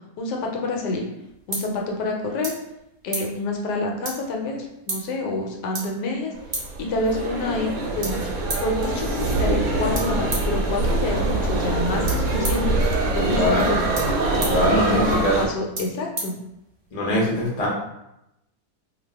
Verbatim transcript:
un zapato para salir, un zapato para correr, eh, unas para la casa tal vez, no sé, o ando en medias, y tal vez una ahí de por mucho, tal vez cuatro, pero cuatro ya es mucho, ya más suficiente. Exacto. No necesitas estar